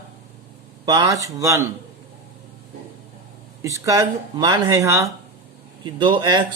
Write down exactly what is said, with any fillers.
पांच वन। इसका मान है यहाँ कि दो एक्स